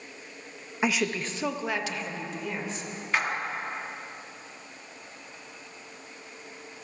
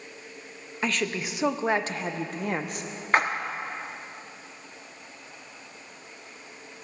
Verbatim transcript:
I should be so glad to have you dance.